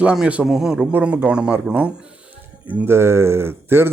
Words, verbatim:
இஸ்லாமிய சமூகம் ரொம்ப ரொம்ப கவனமாக இருக்கணும். இந்த தேர்தல்